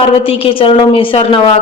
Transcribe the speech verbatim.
पार्वती के चरणों में सर नवा